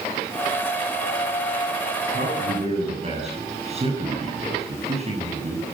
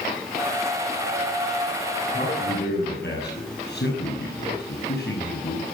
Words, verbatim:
How to wear the basket simply because the fishing